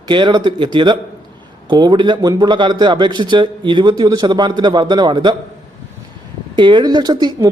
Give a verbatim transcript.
കേരളത്തിൽ എത്തിയത്. കോവിഡിന് മുൻപുള്ള കാലത്തെ അപേക്ഷിച്ച് ഇരുപത്തിയൊന്ന് ശതമാനത്തിന്റെ വർധനവാണിത്. ഏഴ് ലക്ഷത്തി